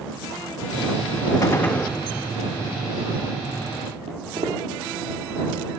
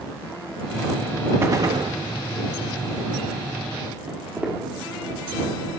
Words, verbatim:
(no speech)